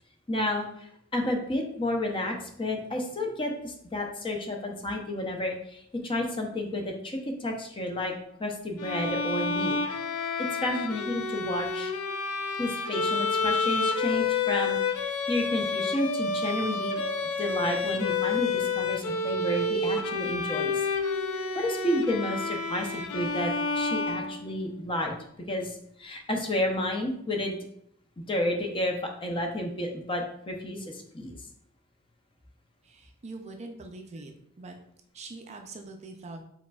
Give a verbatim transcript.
Now, I'm a bit more relaxed, but I still get this, that surge of anxiety whenever you try something with a tricky texture like crusty bread or meat. It's fascinating to watch his facial expressions change from pure confusion to genuinely delight when he finally discovers a flavor he actually enjoys. What has been the most surprising food that she actually liked? Because I swear mine wouldn't dirt if I let him bit but refuses peace. You wouldn't believe it, but she absolutely loved